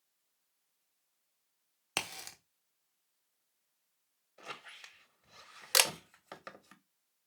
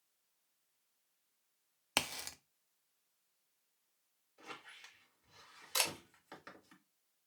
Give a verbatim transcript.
(no speech)